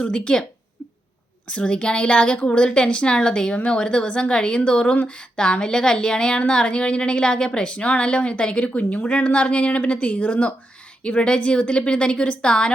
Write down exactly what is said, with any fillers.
ശ്രുതിക്ക് ശ്രുതിക്കാണെങ്കിൽ ആകെ കൂടുതൽ ടെൻഷനാണല്ലോ. ദൈവമേ, ഒരു ദിവസം കഴിയും തോറും താൻ വലിയ കല്യാണിയാണെന്ന് അറിഞ്ഞു കഴിഞ്ഞിട്ടുണ്ടെങ്കിൽ ആകെ പ്രശ്നമാണല്ലോ. തനിക്കൊരു കുഞ്ഞും കൂടെ ഉണ്ടെന്ന് അറിഞ്ഞു കഴിഞ്ഞിട്ടുണ്ടെങ്കിൽ പിന്നെ തീർന്നു. ഇവരുടെ ജീവിതത്തിൽ പിന്നെ തനിക്കൊരു സ്ഥാനം